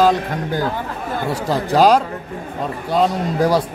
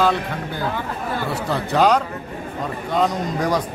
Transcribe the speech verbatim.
कालखंड में भ्रष्टाचार और कानून व्यवस्था